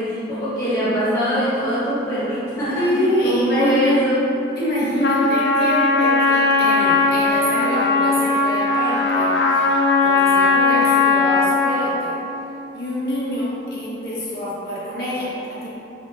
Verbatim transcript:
porque le ha pasado de todo a tu perrita. Sí, ¿Cómo fue imagínate, eso? imagínate que de que eh, ella se jalaba, se fue de pronto, porque es una mujer, se llevaba a su perrito y un niño empezó a jugar con ella.